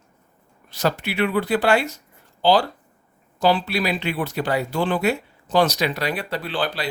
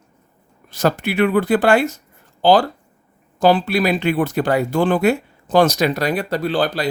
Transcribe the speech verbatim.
substitute goods के price और complementary goods के प्राइस दोनों के कांस्टेंट रहेंगे, तभी लॉ अप्लाई